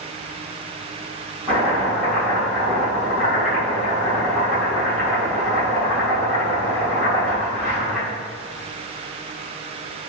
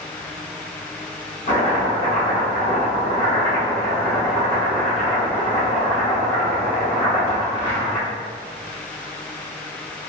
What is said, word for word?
(no speech)